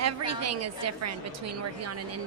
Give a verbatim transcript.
Everything is different between working on an indie